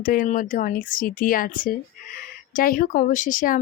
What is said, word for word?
তো এর মধ্যে অনেক স্মৃতি আছে। যাই হোক, অবশেষে